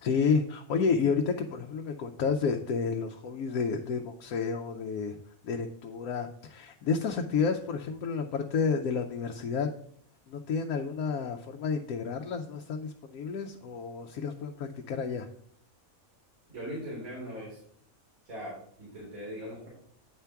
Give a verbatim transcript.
Sí, oye, y ahorita que por ejemplo me contas de, de los hobbies de, de boxeo, de, de lectura, de estas actividades, por ejemplo, en la parte de, de la universidad, ¿no tienen alguna forma de integrarlas? ¿No están disponibles o sí las pueden practicar allá? Yo lo intenté una vez. O sea, intenté, digamos,